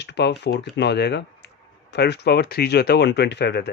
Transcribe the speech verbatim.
To power four कितना हो जाएगा, फाइव टू पावर थ्री जो रहता है वो वन ट्वेंटी फाइव रहता है।